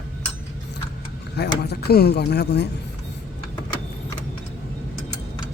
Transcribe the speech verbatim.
ให้ออกมาสักครึ่งนึงก่อนนะครับตรงนี้